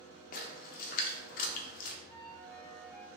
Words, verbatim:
(no speech)